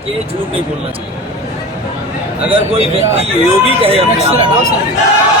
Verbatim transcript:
ये झूठ नहीं बोलना चाहिए। अगर कोई व्यक्ति योगी कहे अपने आप को